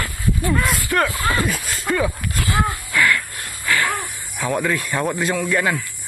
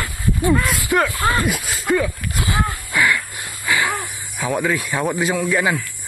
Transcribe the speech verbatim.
Awak dari, awak dari sang gianan.